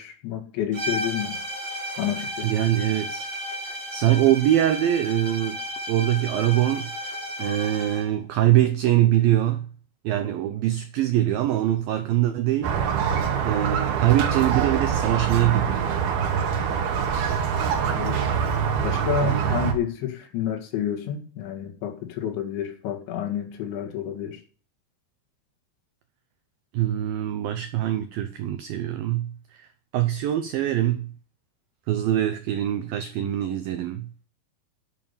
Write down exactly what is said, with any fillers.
çalışmak gerekiyor değil mi? Bana fikir. Yani evet. Sanki o bir yerde e, oradaki Aragorn e, kaybedeceğini biliyor. Yani o bir sürpriz geliyor ama onun farkında da değil. E, kaybedeceğini bile bile savaşmaya gidiyor. Başka hangi tür filmler seviyorsun? Yani farklı tür olabilir, farklı aynı türlerde olabilir. Hmm, başka hangi tür film seviyorum? Aksiyon severim. Hızlı ve Öfkeli'nin birkaç filmini izledim.